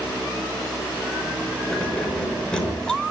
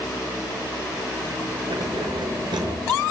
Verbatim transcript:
(no speech)